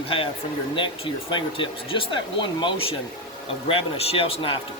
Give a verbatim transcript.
have from your neck to your fingertips. Just that one motion of grabbing a chef's knife to